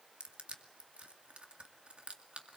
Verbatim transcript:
(no speech)